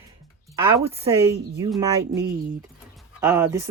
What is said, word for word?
I would say you might need, uh, this